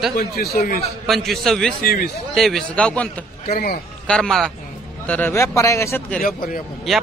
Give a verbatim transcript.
पंचवीस सव्वीस पंचवीस सव्वीस तेवीस तेवीस गाव कोणतं? करमाळा. करमाळा. तर व्यापार आहे का शेतकरी? व्यापार.